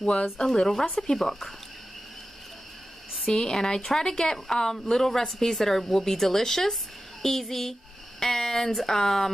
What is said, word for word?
was a little recipe book. See, and I try to get um, little recipes that are will be delicious, easy, and um,